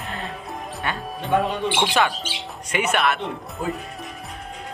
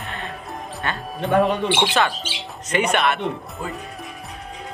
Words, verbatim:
হ্যাঁ খুব স্বাদ সেই স্বাদ।